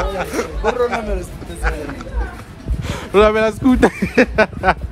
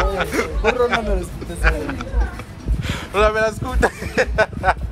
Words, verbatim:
Corro no me lo escuché. La me la escuché.